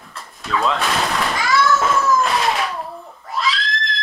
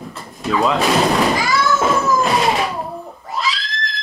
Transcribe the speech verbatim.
You what?